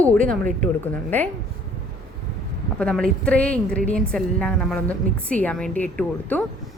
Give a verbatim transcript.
കൂടി നമ്മൾ ഇട്ട് കൊടുക്കുന്നുണ്ട്. അപ്പോൾ നമ്മൾ ഇത്രയും ഇൻഗ്രീഡിയൻസ് എല്ലാം നമ്മളൊന്ന് മിക്സ് ചെയ്യാൻ വേണ്ടി ഇട്ട് കൊടുത്തു.